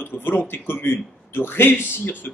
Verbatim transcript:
notre volonté commune de réussir ce